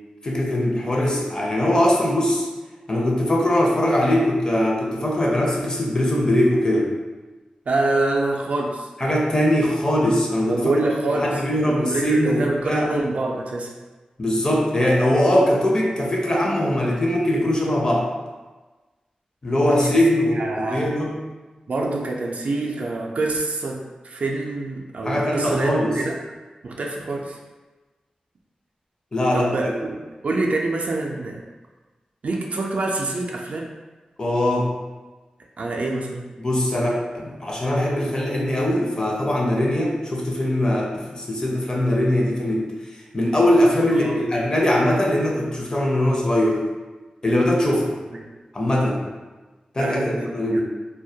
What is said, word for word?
فكرة إن حوار الس يعني هو أصلًا بُص، أنا كنت فاكره وأنا باتفرّج عليه كنت كنت فاكره هيبقى نفس قصة Prison Break وكده. لا، لا، لا، لا خالص. حاجة تاني خالص، أنا كنت باقول فاكره لك حد خالص، بيهرب من السجن بريكنج باد وبتاع. قريبة من بعض أساسًا. بالضبط، هي هو آه كtopic كفكرة عامة هُم الاتنين ممكن يكونوا شبه بعض، اللي هو بس سجن و وبيهرب. برضه كتمثيل كقصة فيلم أو حاجة تالتة قصة درامية لأ، خالص. مختلفة خالص. لا، لأ، طب قُل لي تاني مثلًا، ليك اتفرجت بقى على سلسلة أفلام؟ آه. على إيه مثلًا؟ بُص أنا عشان أنا باحب الخيال العلمي أوي، فطبعًا نارينيا، شُفت فيلم سلسلة أفلام نارينيا دي كانت من أول الأفلام ال آه. الأجنبي عامةً، لإن أنا كنت شُفتها من وأنا صغير، اللي بدأت أشوفها عامةً، بتاعة أيوه، أيوه.